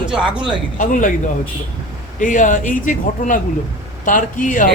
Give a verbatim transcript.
আগুন লাগিয়ে আগুন লাগিয়ে দেওয়া হয়েছিল। এই এই যে ঘটনাগুলো তার কি